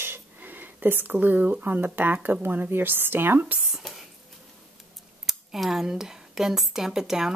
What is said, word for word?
this glue on the back of one of your stamps and then stamp it down